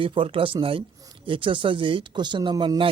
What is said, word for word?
For class nine, exercise eight, question number nine.